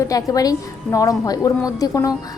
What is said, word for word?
এটা একেবারেই নরম হয়, ওর মধ্যে কোনো